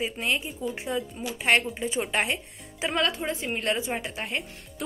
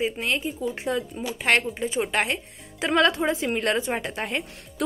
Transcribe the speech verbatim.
येत नाहीये की कुठलं मोठं आहे कुठलं छोटं आहे, तर मला थोडं सिमिलरच वाटत आहे.